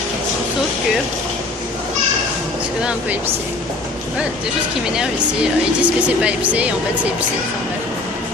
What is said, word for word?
Sauf que... Parce que là, un peu épicé. Ouais, des choses qui m'énervent ici. Ils disent que c'est pas épicé et en fait c'est épicé. Enfin, bref.